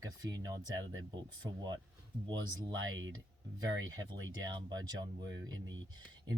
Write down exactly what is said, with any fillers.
a few nods out of their book for what was laid very heavily down by John Woo in the in